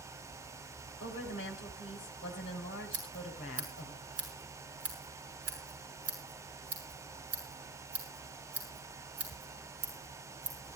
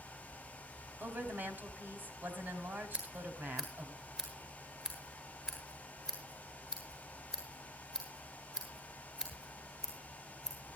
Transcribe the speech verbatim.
Over the mantelpiece was an enlarged photograph of